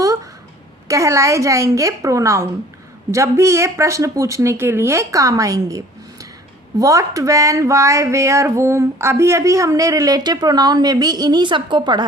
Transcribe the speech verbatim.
कहलाए जाएंगे प्रोनाउन, जब भी ये प्रश्न पूछने के लिए काम आएंगे। व्हाट, व्हेन, व्हाई, वेयर, वूम, अभी अभी हमने रिलेटिव प्रोनाउन में भी इन्हीं सबको पढ़ा